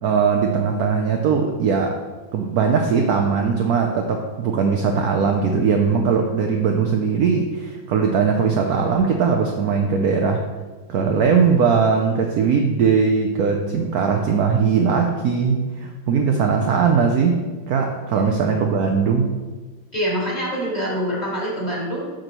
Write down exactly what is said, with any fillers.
Eee, di tengah-tengahnya tuh ya ke banyak sih taman, cuma tetap bukan wisata alam gitu. Ya memang kalau dari Bandung sendiri, kalau ditanya ke wisata alam kita harus ke main ke daerah ke Lembang, ke Ciwidey, ke Cim ke arah Cimahi lagi, mungkin ke sana-sana sih, Kak, kalau misalnya ke Bandung. Iya, makanya aku juga beberapa kali ke Bandung